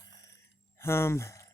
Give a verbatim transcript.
Um,